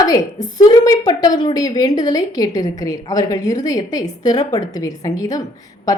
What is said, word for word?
சிறுமைப்பட்டவர்களுடைய வேண்டுதலை கேட்டிருக்கிறீர், அவர்கள் இருதயத்தை ஸ்திரப்படுத்துவீர். சங்கீதம்